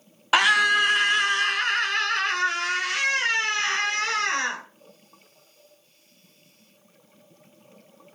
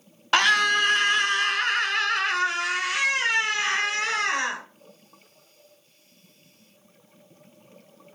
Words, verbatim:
(no speech)